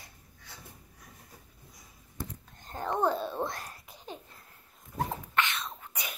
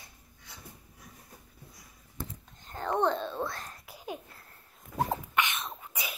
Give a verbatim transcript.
Hello. Okay. Out.